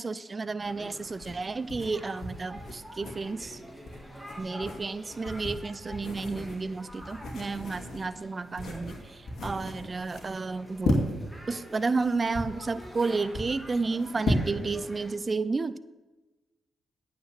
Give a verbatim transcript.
सोच मतलब मैंने ऐसे सोचा है कि अ, मतलब उसकी फ्रेंड्स, मेरी फ्रेंड्स मतलब मेरी फ्रेंड्स तो नहीं, मैं ही होंगी मोस्टली, तो मैं वहाँ से यहाँ से वहाँ कहाँ जाऊँगी। और अ, वो उस मतलब हम मैं उन सबको लेके कहीं फन एक्टिविटीज़ में जैसे नहीं होती